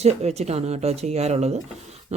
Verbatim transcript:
വെച്ചിട്ടാണ് കേട്ടോ ചെയ്യാറുള്ളത്.